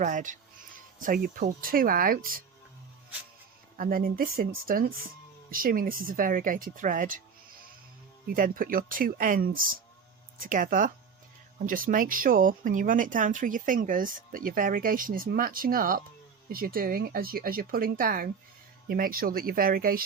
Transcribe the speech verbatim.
thread. So you pull two out, and then in this instance, assuming this is a variegated thread, you then put your two ends together, and just make sure when you run it down through your fingers that your variegation is matching up as you're doing as you as you're pulling down. You make sure that your variegation